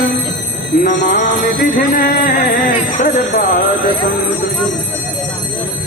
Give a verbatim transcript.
Namami विधिने सर्वादसं